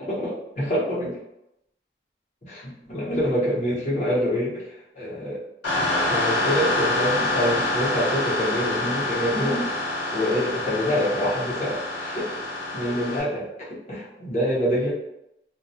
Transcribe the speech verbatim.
يا خرابي. انا فاكر لما كان بيدفنوا قالوا ايه، آه، الرجاله والله اه مش بينفع تاكل بالليل ودي كانوا، وايه خلي بالك لو حد سأل مين اللي قالك ده يبقى دليل.